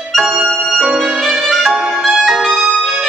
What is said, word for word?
(no speech)